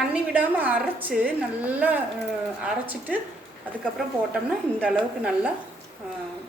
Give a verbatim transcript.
தண்ணி விடாமல் அரைச்சி நல்லா அரைச்சிட்டு அதுக்கப்புறம் போட்டோம்னா இந்த அளவுக்கு நல்லா